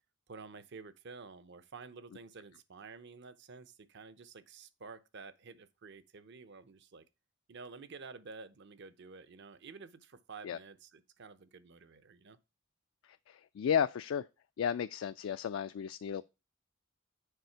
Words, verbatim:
put on my favorite film or find little things that inspire me in that sense to kind of just like spark that hit of creativity where I'm just like, you know, let me get out of bed, let me go do it, you know, even if it's for five Yeah. minutes, it's kind of a good motivator, you know? Yeah, for sure. Yeah, it makes sense. Yeah, sometimes we just need a